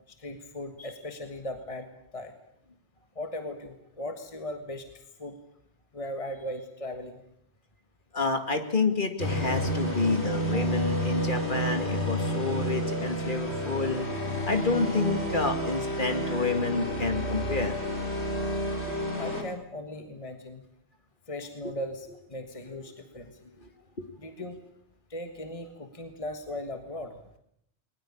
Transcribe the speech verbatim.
street food, especially the pad thai. What about you? What's your best food you have had while traveling? Uh, I think it has to be the ramen in Japan. It was so rich and flavorful. I don't think uh, instant ramen can compare. I can only imagine fresh noodles makes a huge difference. Did you take any cooking class while abroad?